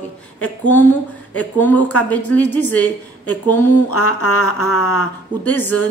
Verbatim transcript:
É como, é como eu acabei de lhe dizer, é como a, a, a, o desânimo.